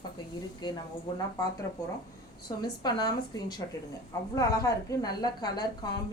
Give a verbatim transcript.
பக்கம் இருக்குது. நம்ம ஒவ்வொன்றா பார்த்துட போகிறோம். ஸோ மிஸ் பண்ணாமல் ஸ்க்ரீன்ஷாட் எடுங்க. அவ்வளோ அழகாக இருக்குது. நல்ல கலர் காம்பி